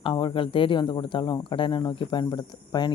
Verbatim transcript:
அவர்கள் தேடி வந்து கொடுத்தாலும் கடனை நோக்கி பயன்படுத்த பயணி